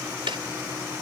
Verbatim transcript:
(no speech)